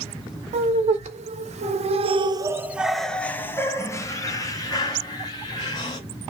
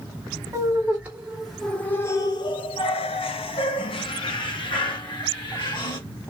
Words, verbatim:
(no speech)